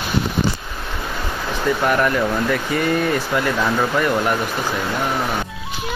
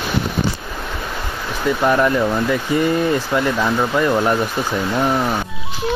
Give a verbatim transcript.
यस्तै पाराले हो भनेदेखि यसपालि धान रोपाइ होला जस्तो छैन।